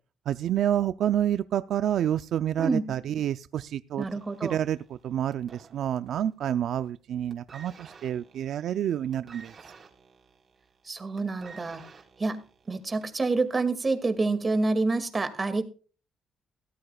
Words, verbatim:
初めは他のイルカから様子を見られうん、たり、少し遠なるづけらほど。れることもあるんですが、何回も会ううちに仲間として受け入れられるようになるんです。そうなんだ。いや、めちゃくちゃイルカについて勉強になりました。あり